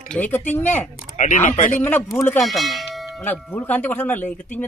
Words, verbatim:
Leiketingnya, ali mana bulu kan teman, mana bulu kan tuh pasal leiketingnya